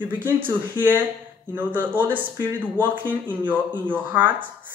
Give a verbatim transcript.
You begin to hear, you know, the Holy Spirit working in your in your heart